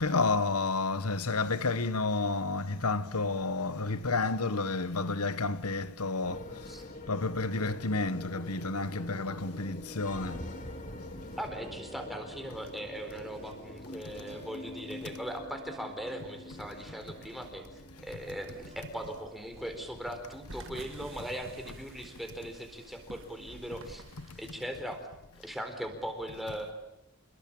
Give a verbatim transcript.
Però se- sarebbe carino ogni tanto riprenderlo e vado lì al campetto proprio per divertimento, capito? Neanche per la competizione. Vabbè, ci sta che alla fine è, è una roba comunque, voglio dire, che vabbè, a parte fa bene, come si stava dicendo prima, che eh, e poi dopo comunque soprattutto quello, magari anche di più rispetto agli esercizi a corpo libero, eccetera, c'è anche un po' quel,